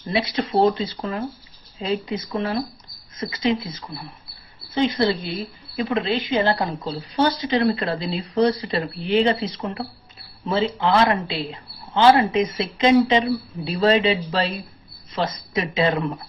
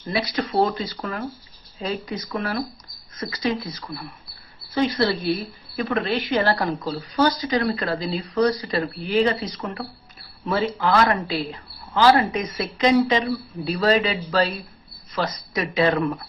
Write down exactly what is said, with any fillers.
Next four తీసుకున్నాను, eight తీసుకున్నాను, sixteen తీసుకున్నాను. సో ఇక్కడికి ఇప్పుడు రేషియో ఎలా కనుక్కోవాలి? ఫస్ట్ టర్మ్ ఇక్కడ దీన్ని ఫస్ట్ టర్మ్ ఏగా తీసుకుంటాం. మరి ఆర్ అంటే ఆర్ అంటే second term divided by first term.